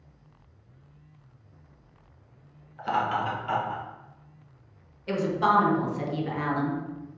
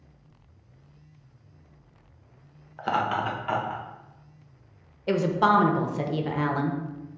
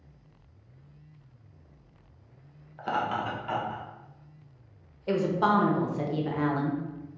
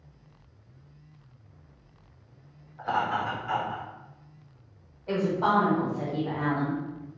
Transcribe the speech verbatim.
"It was abominable," said Eva Allen.